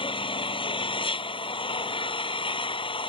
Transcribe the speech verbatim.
(no speech)